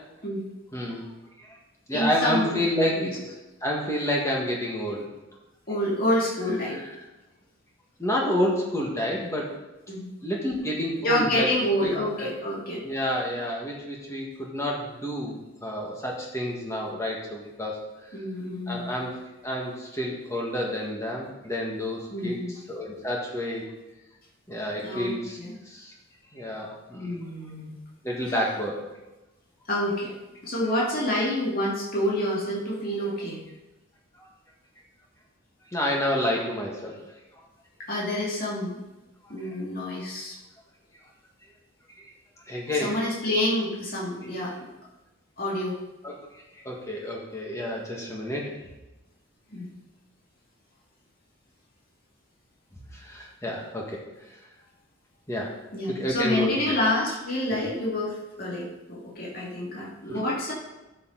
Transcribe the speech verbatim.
Hmm. Yeah, in I, I'm some feel like I feel like I'm getting old. old old school type. Not old school type, but Mm. little getting You're old. Like getting old. we, uh, Okay, okay. yeah, yeah, which which we could not do uh, such things now, right? So because I'm Mm-hmm. I'm I'm still older than them, than those Mm-hmm. kids. So in such way, yeah, it feels, Okay. yeah, mm, Mm. little backward. Okay. So, what's a lie you once told yourself to feel okay? No, I never lie to myself. Uh, there is some mm, noise. Someone Again. is playing some, yeah, audio. Okay, okay, yeah, just a minute. Yeah, okay, yeah, Yeah. we, c- we So, can when go did to you next. last feel like you were f- uh, like, oh, okay, I think, uh, what's a